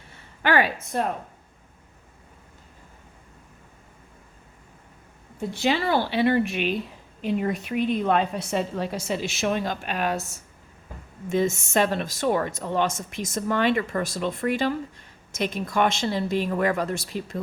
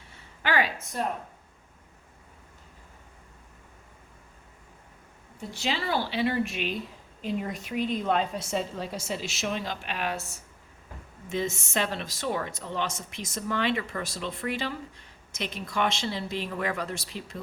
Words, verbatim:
All right, so the general energy in your three D life, I said, like I said, is showing up as this Seven of Swords, a loss of peace of mind or personal freedom, taking caution and being aware of others people